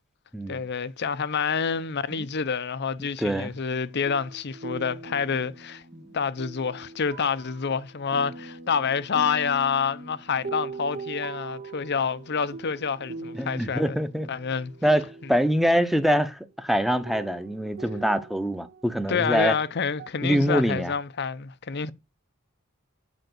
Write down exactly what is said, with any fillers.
对对，讲还蛮蛮励志的，然后剧情也对，是跌宕起伏的，拍的大制作就是大制作，什么大白鲨呀，什么海浪滔天啊，特效不知道是特效还是怎么拍出来的，反正那反嗯，正应该是在海海上拍的，因为这么大投入嘛，不可能对啊对啊，是在肯肯定绿是在海幕里面。上拍的，肯定